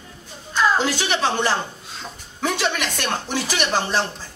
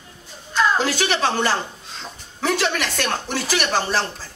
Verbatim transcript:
Unichunge pa mlango. Mimi ndio mimi nasema unichunge pa mlango pale.